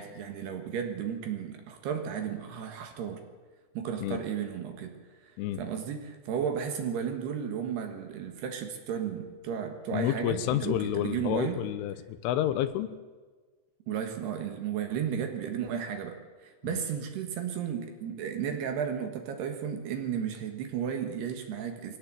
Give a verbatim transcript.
يعني لو بجد ممكن اخترت عادي ه- هختار ممكن اختار مم. ايه بينهم او كده. فاهم مم. قصدي؟ فهو بحس الموبايلين دول اللي هم الفلاج شيبس بتوع بتوع بتوع اي النوت حاجه. انت والسامسونج ممكن وال تبقى تجيب والهواوي موبايل والبتاع ده والايفون. والايفون. اه الموبايلين بجد بيقدموا اي حاجه بقى. بس مشكله سامسونج، نرجع بقى للنقطه بتاعت ايفون، ان مش هيديك موبايل يعيش معاك